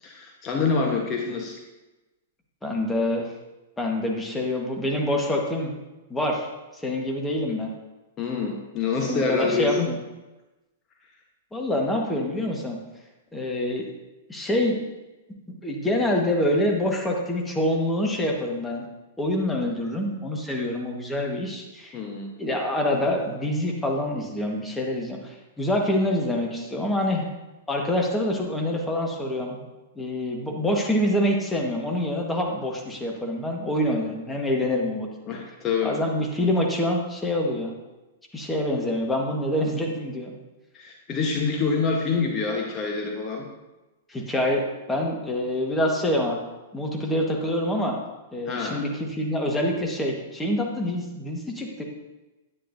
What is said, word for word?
Sende ne var ne yok? Keyfin nasıl? Ben de ben de bir şey yok. Bu benim boş vaktim var. Senin gibi değilim ben. Hmm. Nasıl Senin kadar şey değerlendiriyorsun? yapmıyorum. Vallahi ne yapıyorum biliyor musun? Ee, şey genelde böyle boş vaktimi çoğunluğunu şey yaparım ben. Oyunla öldürürüm. Onu seviyorum. O güzel bir iş. Hmm. Bir de arada dizi falan izliyorum. Bir şeyler izliyorum. Güzel filmler izlemek istiyorum ama hani arkadaşlara da çok öneri falan soruyorum. Ee, bo- boş film izlemeyi hiç sevmiyorum. Onun yerine daha boş bir şey yaparım ben. Oyun oynarım. Hem eğlenirim o vakitte. Tabii. Bazen bir film açıyorum, şey oluyor. Hiçbir şeye benzemiyor. Ben bunu neden izledim diyor. Bir de şimdiki oyunlar film gibi ya hikayeleri falan. Hikaye ben e, biraz şey ama multiplayer takılıyorum ama e, Ha. şimdiki filmler özellikle şey şeyin de hatta dizisi, dizisi çıktı.